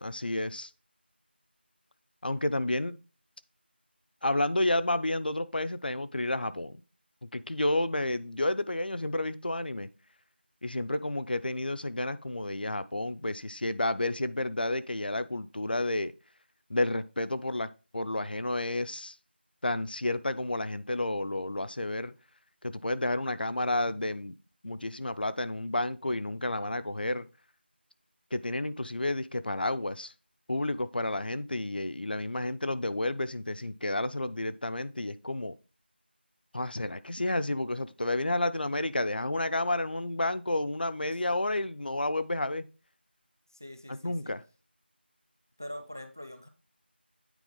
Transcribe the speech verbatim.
Así es. Aunque también, hablando ya más bien de otros países, también me gustaría ir a Japón. Aunque es que yo, me, yo desde pequeño siempre he visto anime. Y siempre como que he tenido esas ganas como de ir a Japón, pues si, si, a ver si es verdad de que ya la cultura de, del respeto por la, por lo ajeno es tan cierta como la gente lo, lo, lo hace ver, que tú puedes dejar una cámara de muchísima plata en un banco y nunca la van a coger, que tienen inclusive disque paraguas públicos para la gente y, y la misma gente los devuelve sin, te- sin quedárselos directamente y es como... Ah, ¿será que sí es así? Porque, o sea, tú te vienes a Latinoamérica, dejas una cámara en un banco una media hora y no la vuelves a ver. Sí, sí, Más sí, sí. nunca. Pero, por ejemplo, yo